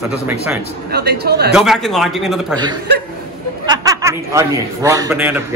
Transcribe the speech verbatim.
That doesn't make sense. No, they told us. Go back in line, give me another present. I need onion, rotten banana.